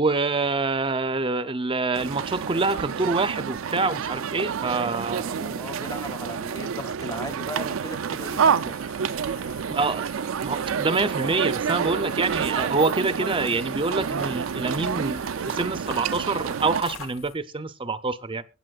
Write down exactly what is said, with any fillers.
والماتشات كلها كانت دور واحد وبتاع ومش عارف ايه ف اه اه ده مية في المية. بس انا بقول لك يعني هو كده كده يعني بيقول لك ان لامين في سن ال سبعتاشر اوحش من امبابي في سن ال سبعتاشر يعني